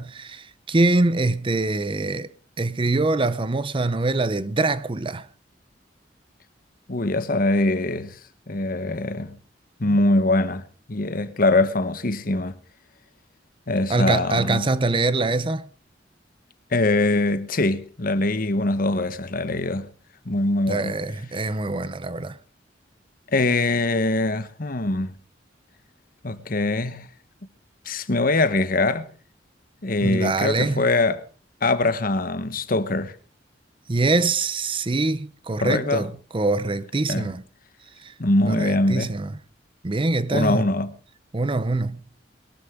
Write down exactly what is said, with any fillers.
¿Quién este, escribió la famosa novela de Drácula? Uy, esa es eh, muy buena y eh, claro, es famosísima. Alca- Esa, ¿Alcanzaste a leerla esa? eh, sí, la leí unas dos veces, la he leído. Muy, muy buena. Eh, es muy buena, la verdad. Eh, hmm, ok, Ps, me voy a arriesgar. Eh, creo que Dale. fue Abraham Stoker, Yes, sí, ¿correcto? correcto, Eh, correctísimo, muy bien, bien. correctísimo. Bien, Uno a está uno. uno a uno.